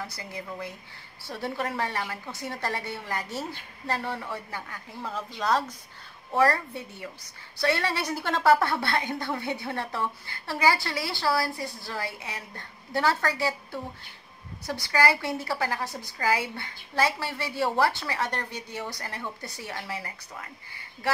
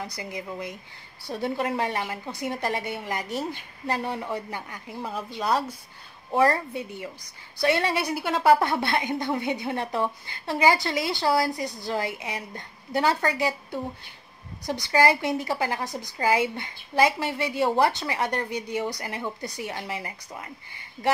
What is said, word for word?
yung giveaway. So, dun ko rin malalaman kung sino talaga yung laging nanonood ng aking mga vlogs or videos. So, ayun lang guys, hindi ko napapahabain tong video na to. Congratulations, Sis Joy. And do not forget to subscribe kung hindi ka pa nakasubscribe. Like my video, watch my other videos, and I hope to see you on my next one. God